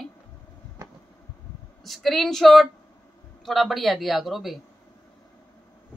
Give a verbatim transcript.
Screenshot थोड़ा बढ़िया दिया करो बे।